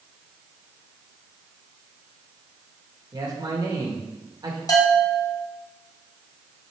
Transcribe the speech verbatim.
Guess my name. I